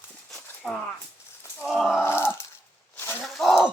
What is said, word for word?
Ah! Ah! Ayan ko!